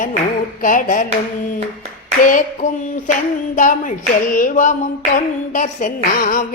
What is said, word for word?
நூற்கடலும் தேக்கும் செந்தமிழ் செல்வமும் தொண்டர் சென்னா